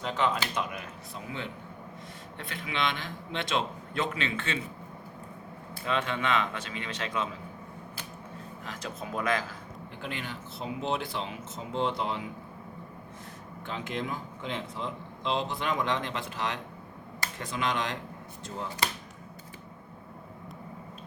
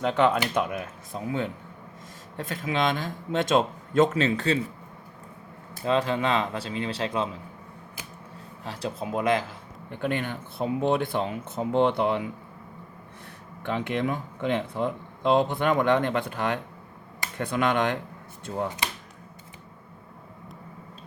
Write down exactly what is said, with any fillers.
แล้วก็อันนี้ต่อเลย สองหมื่น เอฟเฟกต์ทำงานนะเมื่อจบยกหนึ่งขึ้นแล้วเทิร์นหน้าเราจะมีนี่มาใช้กรอบหนึ่งจบคอมโบแรกแล้วก็นี่นะคอมโบที่สองคอมโบตอนกลางเกมเนาะก็เนี่ยเราโพสต์หน้าหมดแล้วเนี่ยใบสุดท้ายเพอร์โซนาไลท์จัว